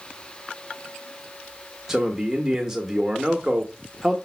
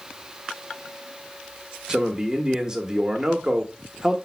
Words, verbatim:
Some of the Indians of the Orinoco helped